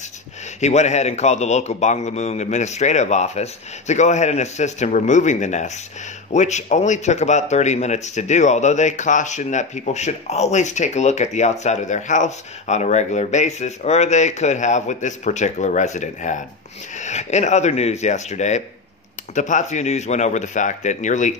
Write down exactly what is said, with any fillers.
He went ahead and called the local Banglamung administrative office to go ahead and assist in removing the nest, which only took about thirty minutes to do, although they cautioned that people should always take a look at the outside of their house on a regular basis, or they could have what this particular resident had. In other news yesterday, the Pattaya News went over the fact that nearly